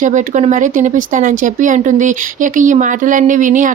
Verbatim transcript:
పెట్టుకుని మరీ తినిపిస్తానని చెప్పి అంటుంది. ఇక ఈ మాటలన్నీ విని